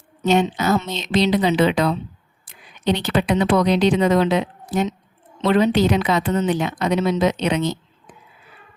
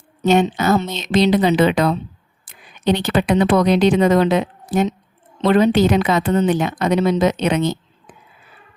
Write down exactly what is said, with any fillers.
ഞാൻ ആ അമ്മയെ വീണ്ടും കണ്ടു കേട്ടോ. എനിക്ക് പെട്ടെന്ന് പോകേണ്ടിയിരുന്നത് കൊണ്ട് ഞാൻ മുഴുവൻ തീരാൻ കാത്തു നിന്നില്ല. അതിനു മുൻപ് ഇറങ്ങി.